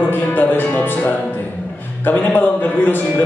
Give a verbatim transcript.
Por quinta vez, no obstante, caminé para donde el ruido sin